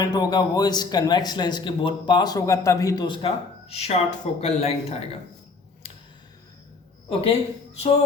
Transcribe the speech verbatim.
होगा वो इस कन्वेक्स लेंस के बहुत पास होगा, तभी तो उसका शॉर्ट फोकल लेंथ आएगा। Okay so